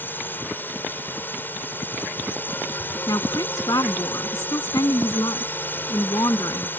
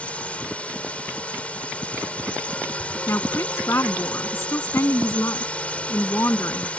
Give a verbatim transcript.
Now Prince Ratador is still spending his life in wandering